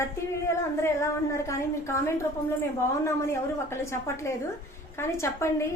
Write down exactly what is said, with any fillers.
ప్రతి వీడియోలో అందరూ ఎలా ఉన్నారు కానీ మీరు కామెంట్ రూపంలో మేము బాగున్నామని ఎవరు ఒకళ్ళు చెప్పట్లేదు. కానీ చెప్పండి,